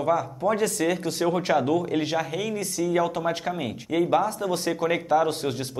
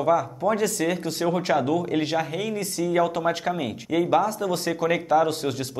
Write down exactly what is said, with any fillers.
pode ser que o seu roteador ele já reinicie automaticamente. E aí basta você conectar os seus dispositivos